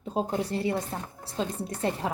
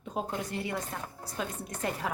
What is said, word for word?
Духовка розігрілася сто вісімдесят градусів.